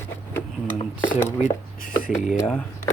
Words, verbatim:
มันสวิตช์เสีย